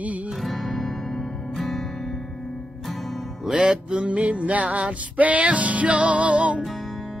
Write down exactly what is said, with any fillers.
Let the midnight special